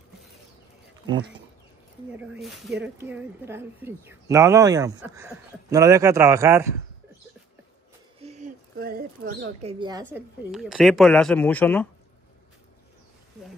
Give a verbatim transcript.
No. Yo no, yo no quiero entrar al frío. No, no, ya. No la deja trabajar. Pues por lo que me hace el frío. Sí, pues le hace mucho, ¿no?